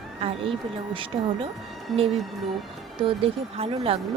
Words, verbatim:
আর এই ব্লাউজটা হলো নেভি ব্লু। তো দেখে ভালো লাগলো।